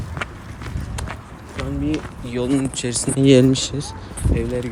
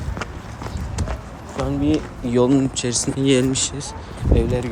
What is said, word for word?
Şu an bir yolun içerisinde gelmişiz. Evler